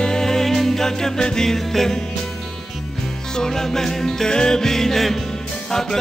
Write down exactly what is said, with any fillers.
tenga que pedirte, solamente vine a